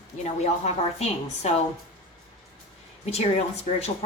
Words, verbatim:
You know, we all have our things. So material and spiritual